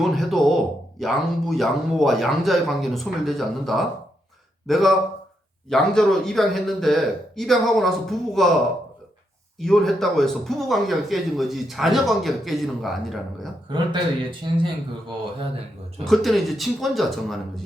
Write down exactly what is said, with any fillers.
해도 양부, 양모와 양자의 관계는 소멸되지 않는다. 내가 양자로 입양했는데 입양하고 나서 부부가 이혼했다고 해서 부부 관계가 깨진 거지 자녀 관계가 깨지는 거 아니라는 거야. 그럴 때는 이제 친생 그거 해야 되는 거죠. 그때는 이제 친권자 정하는 거지.